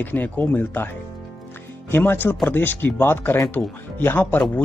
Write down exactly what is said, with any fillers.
देखने को मिलता है। हिमाचल प्रदेश की बात करें तो यहाँ पर